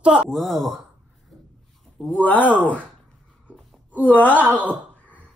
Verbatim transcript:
fuck? Whoa. Whoa. Whoa.